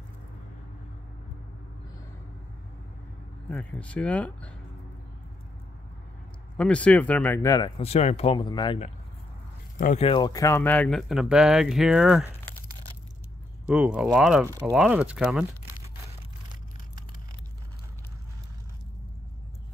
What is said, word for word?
There, can you see that? Let me see if they're magnetic. Let's see if I can pull them with a magnet. Okay, a little cow magnet in a bag here. Ooh, a lot of a lot of it's coming.